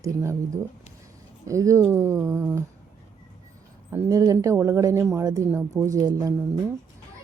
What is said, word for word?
ನಾವಿದು ಇದು ಹನ್ನೆರಡು ಗಂಟೆ ಒಳಗಡೆನೇ ಮಾಡಿದ್ವಿ ನಾವು ಪೂಜೆ ಎಲ್ಲನೂ.